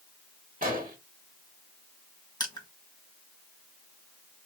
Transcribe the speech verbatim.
(no speech)